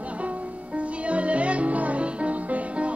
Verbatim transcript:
(no speech)